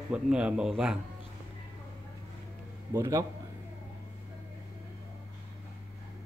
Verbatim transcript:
vẫn là màu vàng, bốn góc.